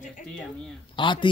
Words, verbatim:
आती